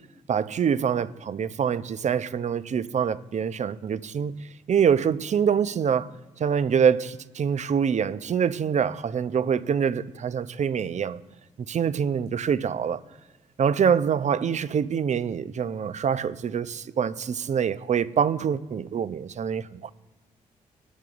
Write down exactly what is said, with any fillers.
把剧放在旁边，放一集三十分钟的剧放在边上，你就听。因为有时候听东西呢，相当于你就在听听书一样，你听着听着，好像你就会跟着它像催眠一样，你听着听着你就睡着了。然后这样子的话，一是可以避免你这样刷手机这个习惯，其次呢也会帮助你入眠，相当于很快。